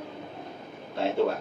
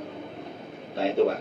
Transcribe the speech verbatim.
Nah itu Pak.